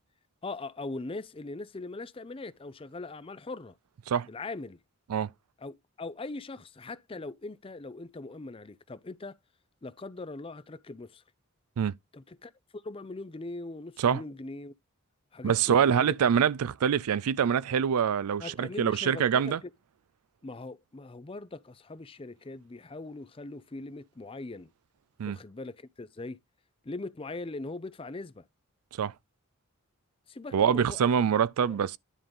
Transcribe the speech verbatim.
اه او الناس اللي الناس اللي ملاش تامينات او شغاله اعمال حره، صح. العامل، اه. او او اي شخص. حتى لو انت لو انت مؤمن عليك، طب انت لا قدر الله هتركب مفصل، امم انت بتتكلم في ربع مليون جنيه ونص صح. مليون جنيه، بس حاجات كده. السؤال، هل التأمينات بتختلف؟ يعني في تأمينات حلوة لو الشركة التامين لو مش الشركة هيغطي جامدة. لك. ما هو ما هو برضك اصحاب الشركات بيحاولوا يخلوا في ليميت معين، امم واخد بالك انت ازاي؟ ليميت معين، لان هو بيدفع نسبه. صح. سيبك هو اه من موضوع بيخصموا اصلا. المرتب بس.